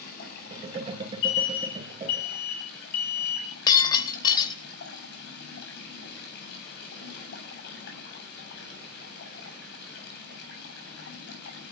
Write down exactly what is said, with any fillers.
(no speech)